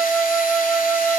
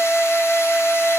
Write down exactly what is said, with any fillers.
(no speech)